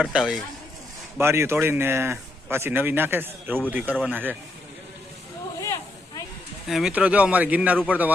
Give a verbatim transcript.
કરતા હોય બારીઓ તોડીને પાછી નવી નાખે એવું બધું કરવાના છે મિત્રો. જો અમારે ગિરનાર ઉપર તો